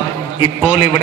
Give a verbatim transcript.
ഇപ്പോൾ ഇവിടെ